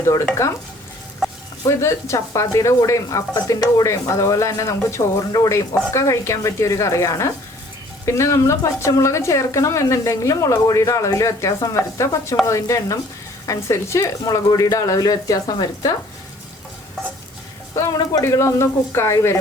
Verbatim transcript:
കൊടുക്കാം. അപ്പോൾ ഇത് ചപ്പാത്തിയുടെ കൂടെയും അപ്പത്തിൻ്റെ കൂടെയും അതുപോലെ തന്നെ നമുക്ക് ചോറിൻ്റെ കൂടെയും ഒക്കെ കഴിക്കാൻ പറ്റിയൊരു കറിയാണ്. പിന്നെ നമ്മൾ പച്ചമുളക് ചേർക്കണം എന്നുണ്ടെങ്കിൽ മുളക് പൊടിയുടെ അളവിൽ വ്യത്യാസം വരുത്തുക. പച്ചമുളകിൻ്റെ എണ്ണം അനുസരിച്ച് മുളക് പൊടിയുടെ അളവിൽ വ്യത്യാസം വരുത്തുക. അപ്പോൾ നമ്മുടെ പൊടികളൊന്ന് കുക്കായി വരും.